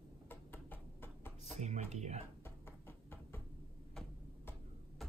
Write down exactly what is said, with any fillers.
Same idea.